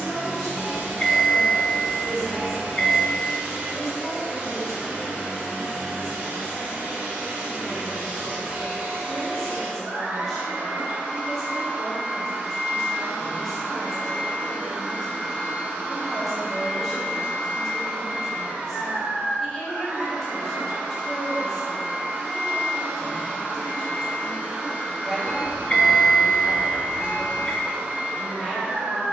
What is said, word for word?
Self-esteem is excellent. Despite overachieving and meeting personal expectations, people may struggle with clear sense of achievement because their priorities change after results are clear and visible. Impossible achievements often fluctuate, so the inner competition is pervasive even when competition teaches empathy. Recognition is another crucial aspect. No matter how